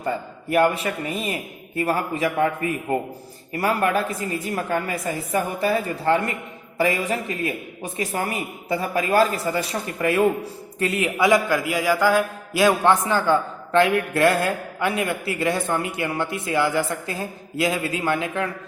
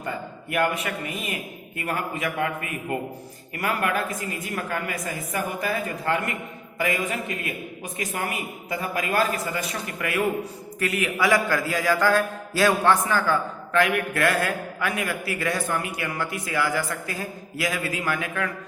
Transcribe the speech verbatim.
ये आवश्यक नहीं है कि वहाँ पूजा पाठ भी हो। इमामबाड़ा किसी निजी मकान में ऐसा हिस्सा होता है जो धार्मिक प्रयोजन के लिए उसके स्वामी तथा परिवार के सदस्यों के प्रयोग के लिए अलग कर दिया जाता है। यह उपासना का प्राइवेट गृह है। अन्य व्यक्ति गृह स्वामी की अनुमति से आ जा सकते हैं। यह विधि मान्यकरण